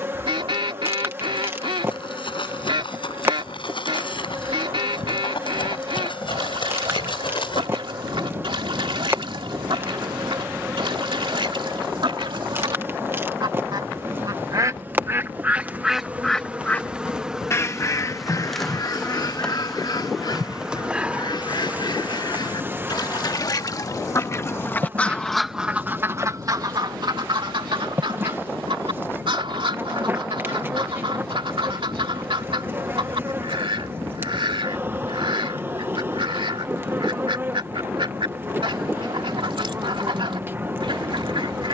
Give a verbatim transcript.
(no speech)